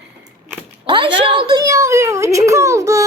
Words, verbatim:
Ayşe aldın ya. Üçü kaldı.